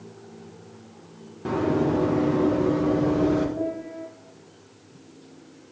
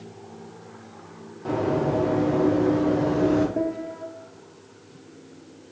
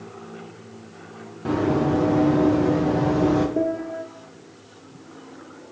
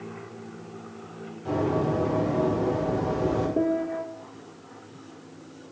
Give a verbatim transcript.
(no speech)